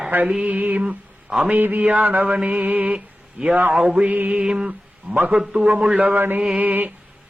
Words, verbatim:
Haleem அமைதியானவனே, யா Azeem மகத்துவமுள்ளவனே,